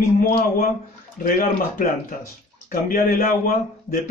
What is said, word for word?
mismo agua regar más plantas, cambiar el agua de